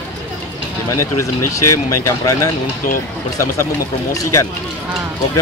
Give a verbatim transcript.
di mana Tourism Malaysia memainkan peranan untuk bersama-sama mempromosikan ha. program